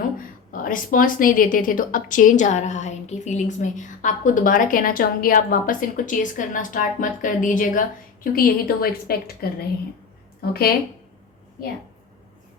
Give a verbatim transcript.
Response नहीं देते थे, तो अब चेंज आ रहा है इनकी फीलिंग्स में। आपको दोबारा कहना चाहूँगी, आप वापस इनको चेस करना स्टार्ट मत कर दीजिएगा, क्योंकि यही तो वो एक्सपेक्ट कर रहे हैं। ओके, या